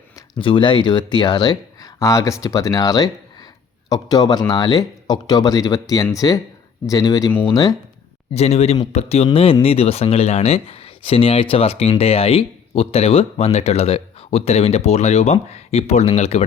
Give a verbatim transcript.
July ഇരുപത്തിയാറ്, August പതിനാറ്, October നാല്, ഒക്ടോബർ ഇരുപത്തിയഞ്ച്, ജനുവരി മൂന്ന്, ജനുവരി മുപ്പത്തിയൊന്ന് എന്നീ ദിവസങ്ങളിലാണ് ശനിയാഴ്ച വർക്കിംഗ് ഡേ ആയി ഉത്തരവ് വന്നിട്ടുള്ളത്. ഉത്തരവിൻ്റെ പൂർണ്ണരൂപം ഇപ്പോൾ നിങ്ങൾക്ക് ഇവിടെ